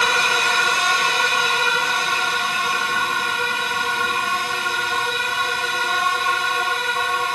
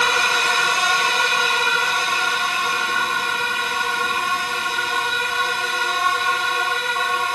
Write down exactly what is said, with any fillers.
(no speech)